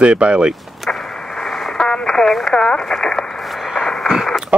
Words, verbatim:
there, Bailey? Um, Handcraft.